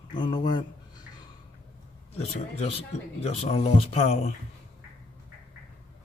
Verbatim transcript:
I don't know what. Just, just, just unlost power.